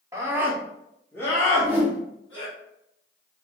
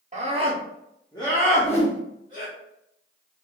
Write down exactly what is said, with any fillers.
(no speech)